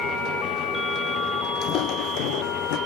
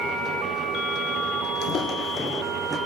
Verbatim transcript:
(no speech)